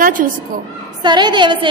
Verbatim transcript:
చూసుకో. సరే దేవసేన.